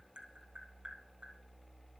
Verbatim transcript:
(no speech)